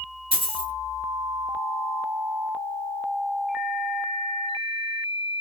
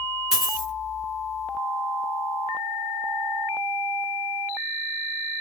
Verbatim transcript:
(no speech)